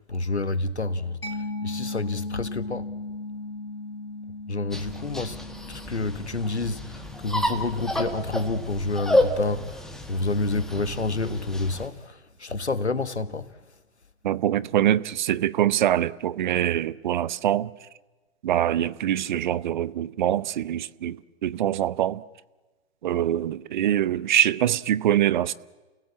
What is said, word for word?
pour jouer à la guitare. Genre. Ici, ça existe presque pas. Genre, du coup, moi, tout ce que, que tu me dises, que vous vous regroupiez entre vous pour jouer à la guitare, pour vous amuser, pour échanger autour de ça, je trouve ça vraiment sympa. Bah, pour être honnête, c'était comme ça à l'époque, mais pour l'instant, bah, il n'y a plus ce genre de regroupement, c'est juste de, de temps en temps. Euh, et euh, je sais pas si tu connais l'instrument